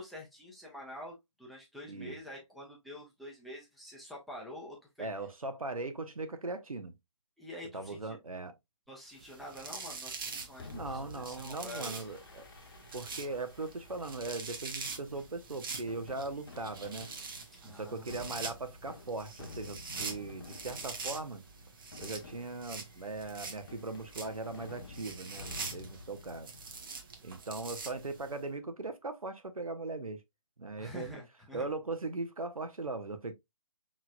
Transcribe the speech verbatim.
certinho, semanal, durante dois Isso. meses, aí quando deu os dois meses, você só parou ou tu fez? É, eu só parei e continuei com a creatina. E aí eu tu tava sentiu, usando, é... não sentiu nada não, mano? Não, sentiu, não, não, não, não mano. Porque é porque eu tô te falando, é, depende de pessoa a pessoa, porque eu já lutava, né? Ah. Só que eu queria malhar pra ficar forte, ou seja, de, de certa forma, eu já tinha, é, a minha fibra muscular já era mais ativa, né? Não sei se é o seu caso. Então eu só entrei pra academia porque eu queria ficar forte pra pegar a mulher mesmo. Aí, eu não consegui ficar forte não, mas eu